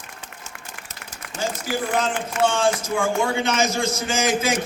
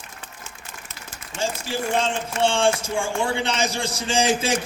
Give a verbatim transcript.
Let's give a round of applause to our organizers today. Thank